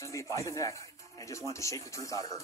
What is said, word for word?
be by the neck and just wanted to shake the truth out of her.